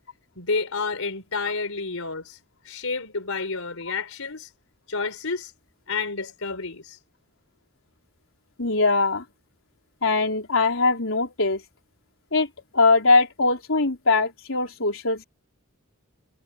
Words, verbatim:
They are entirely yours, shaped by your reactions, choices, and discoveries. Yeah, and I have noticed it uh, that also impacts your social